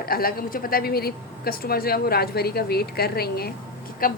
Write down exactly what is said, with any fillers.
हालांकि मुझे पता है अभी मेरी कस्टमर जो है वो राजभरी का वेट कर रही हैं कि कब